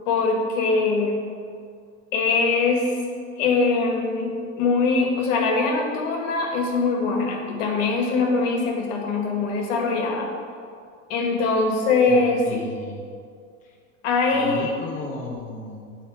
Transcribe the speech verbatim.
porque es em, muy, o sea, la vida nocturna es muy buena y también es una provincia que está como que muy desarrollada. Entonces, hay